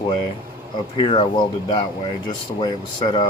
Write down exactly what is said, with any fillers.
way. Up here I welded that way, just the way it was set up.